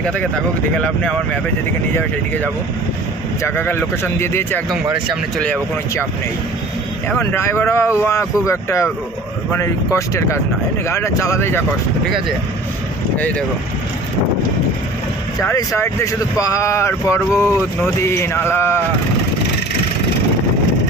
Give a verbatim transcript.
এখান থেকে থাকুক, দেখে লাভ নেই, আমার ম্যাপে যেদিকে নিয়ে যাবে সেই দিকে যাবো। জায়গাকার লোকেশন দিয়ে দিয়েছে, একদম ঘরের সামনে চলে যাবো, কোনো চাপ নেই। এখন ড্রাইভারও খুব একটা মানে কষ্টের কাজ না, এমনি গাড়িটা চালাতেই যা কষ্ট, ঠিক আছে। এই দেখো চারি সাইড দিয়ে শুধু পাহাড়, পর্বত, নদী, নালা,